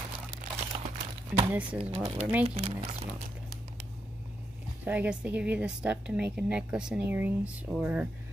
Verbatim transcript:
And this is what we're making this month. So I guess they give you this stuff to make a necklace and earrings, or